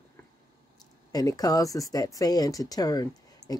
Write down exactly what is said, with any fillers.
And it causes that fan to turn and